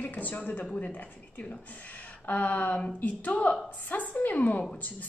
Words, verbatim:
Kad će ovdje da bude definitivno. Um, I to sasvim je moguće da